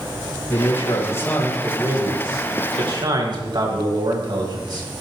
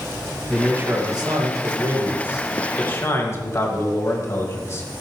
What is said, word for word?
The nature of the sun is the radiance. It shines without will or intelligence.